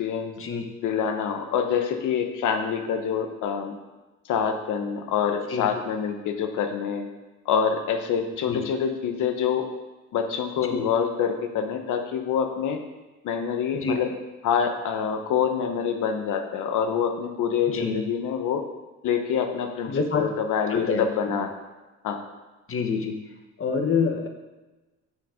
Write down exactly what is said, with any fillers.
जीत दिलाना और जैसे कि एक फैमिली का जो अ, साथ देना और जी, साथ जी। में मिलके जो करने और ऐसे जी, जी। छोटे-छोटे चीज़ें जो बच्चों को जी। इन्वॉल्व करके करने ताकि वो अपने मेमोरी जी। मतलब हाँ अ, कोर मेमोरी बन जाता है और वो अपने पूरे जी। ज़िंदगी में वो लेके अपना अपने साथ प्रिंसिपल्स, वैल्यूज़ चलते सब रहते हैं। बना हाँ। जी, जी, जी। और